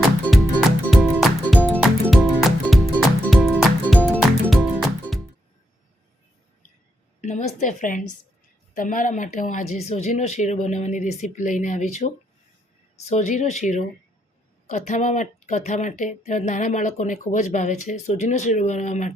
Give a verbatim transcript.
નમસ્તે ફ્રેન્ડ્સ, તમારા માટે હું આજે સોજીનો શીરો બનાવવાની રેસીપી લઈને આવી છું. સોજીનો શીરો કથામાં કથા માટે તેમજ નાના બાળકોને ખૂબ જ ભાવે છે. સોજીનો શીરો બનાવવા માટે